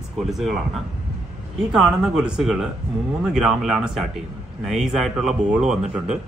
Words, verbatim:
കൊലുസുകളാണ്. ഈ കാണുന്ന കൊലുസുകൾ മൂന്ന് ഗ്രാമിലാണ് സ്റ്റാർട്ട് ചെയ്യുന്നത്. നൈസ് ആയിട്ടുള്ള ബോൾ വന്നിട്ടുണ്ട്.